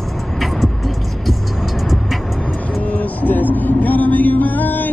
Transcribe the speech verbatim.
Gotta make it right.